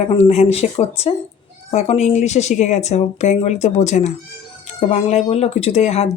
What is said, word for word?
এখন হ্যান্ডশেক করছে, ও এখন ইংলিশে শিখে গেছে, ও বেঙ্গলিতে বোঝে না, তো বাংলায় বললো কিছুতেই হাত